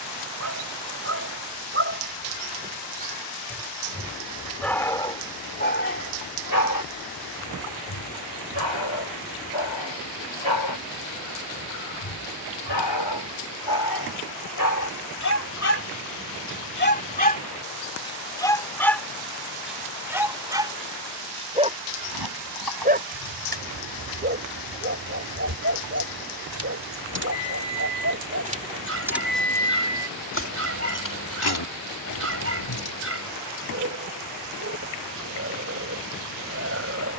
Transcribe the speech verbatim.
(no speech)